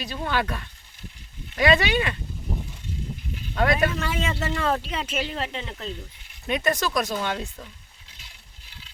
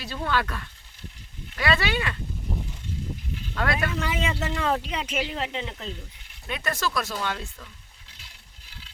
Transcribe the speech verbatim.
બીજું હું આગા વયા જાય ને હવે તો મારી આગળ નો ત્યાં ઠેલી વાટે ને કહી દઉં નહીં તો શું કરશો હું આવીશ તો